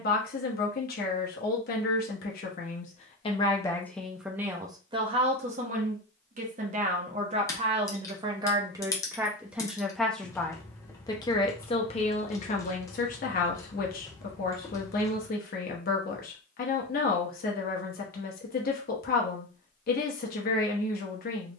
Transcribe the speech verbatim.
boxes and broken chairs, old fenders and picture frames, and rag bags hanging from nails. They'll howl till someone gets them down, or drop tiles into the front garden to attract attention of passersby. The curate, still pale and trembling, searched the house, which, of course, was blamelessly free of burglars. "I don't know," said the Reverend Septimus. "It's a difficult problem. It is such a very unusual dream."